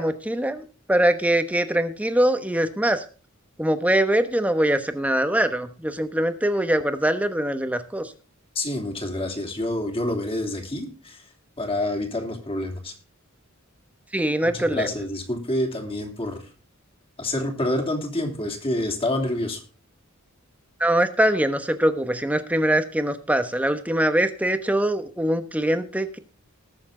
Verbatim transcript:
mochila para que quede tranquilo y es más, como puede ver, yo no voy a hacer nada raro, yo simplemente voy a guardarle, ordenarle las cosas. Sí, muchas gracias. Yo, yo lo veré desde aquí para evitarnos problemas. Sí, no hay Muchas problema. gracias. Disculpe también por hacer perder tanto tiempo. Es que estaba nervioso. No, está bien, no se preocupe, si no es primera vez que nos pasa. La última vez, de hecho, hubo un cliente que